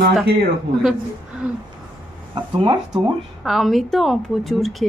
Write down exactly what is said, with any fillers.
খেয়ে এরকম হয়েছে। আর তোমার তোমার আমি তো প্রচুর খেয়ে